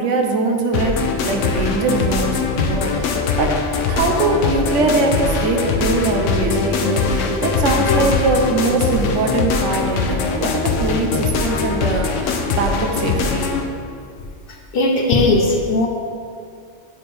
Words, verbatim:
nuclear zones were like danger zones. But how do nuclear reactors stay cool always? That sounds like the most important part of the cooling systems and the backup safety. It is.